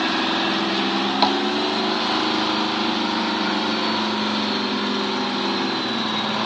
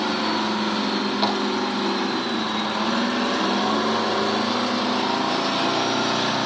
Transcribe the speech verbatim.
(no speech)